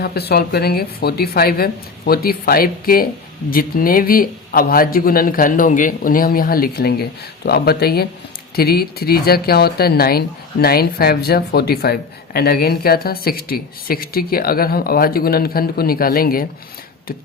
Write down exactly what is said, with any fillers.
यहाँ पे सॉल्व करेंगे। पैंतालीस है, पैंतालीस के जितने भी अभाज्य गुणनखंड होंगे उन्हें हम यहाँ लिख लेंगे। तो आप बताइए, थ्री थ्री जा क्या होता है नाइन, नाइन फाइव जा फोर्टी फाइव एंड अगेन क्या था सिक्सटी। सिक्सटी के अगर हम अभाज्य गुणनखंड को निकालेंगे